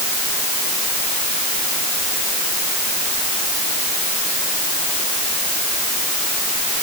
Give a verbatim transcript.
(no speech)